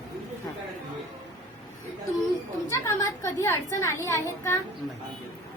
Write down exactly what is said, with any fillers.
तुमच्या कामात कधी अडचण आली आहेत का?